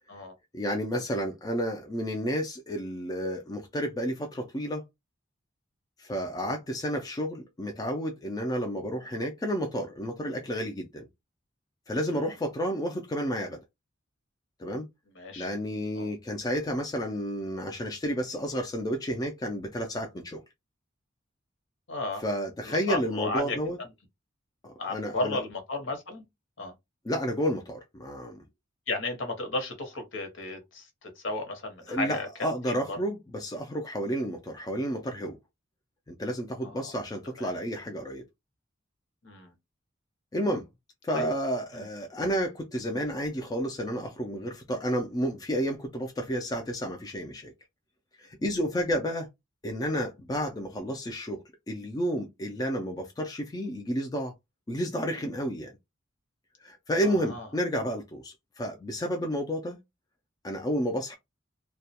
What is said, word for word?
آه. يعني مثلًا أنا من الناس ال مغترب بقى لي فترة طويلة، فقعدت سَنة في شغل متعوّد إن أنا لمّا باروح هناك كان المطار، المطار الأكل غالي جدًا، فلازم أروح إمم. فطران وآخد كمان معايا غدا، تمام، ماشي. لأني آه. كان ساعتها مثلًا عشان أشتري بس أصغر ساندوتش هناك كان بتلات ساعات من شغلي. آه. فتخيّل المطار الموضوع عالية دوّة جدًا آه، ع أنا برّه أنا المطار مثلًا؟ آه. لأ، أنا جوّه المطار ما يعني أنت ما تقدرش تخرج ت ت تس تتسوّق مثلًا من حاجة لأ، أقدر كانتين برّه؟ أخرج، بس أخرج حوالين المطار، حوالين المطار هو، أنت لازم تاخد بَصّة آه، عشان تطلع تمام. لأي حاجة قريّبة. إمم. المهم، ف طيب. إمم. آآ، أنا كنت زمان عادي خالص إن أنا أخرج من غير فطار، أنا م في أيام كنت بافطر فيها الساعة تسعة ما فيش أي مشاكل، إذ أُفاجأ بقى إن أنا بعد ما خلّصت الشغل، اليوم اللي أنا ما بافطرش فيه ييجي لي صداع، وييجي لي صداع رخم أوي يعني. فالمهم، أها. نرجع بقى لطوس، فبسبب الموضوع ده، أنا أول ما باصحى